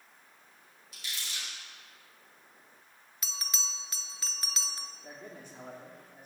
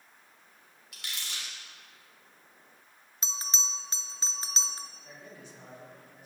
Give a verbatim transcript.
Lagyan, may sawa.